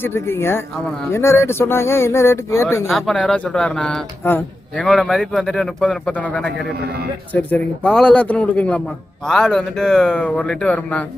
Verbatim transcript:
இருக்கீங்க. என்ன ரேட் சொன்னாங்க, என்ன ரேட்டு கேட்டீங்க? நாற்பதாயிரம் ரூபாய் சொல்றாருண்ணா. எங்களோட மதிப்பு வந்துட்டு முப்பது முப்பத்தொன்னு தானே கேட்டுட்டு இருக்கோம். சரி சரிங்க. பால் எல்லாம் எத்தனை கொடுக்குங்களாம்மா? பால் வந்துட்டு ஒரு லிட்டர் வரும்ண்ணா.